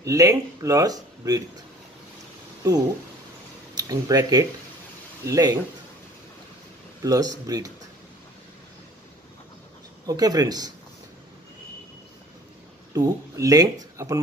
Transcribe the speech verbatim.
length plus width. two in bracket length plus width. Okay friends, two length आपण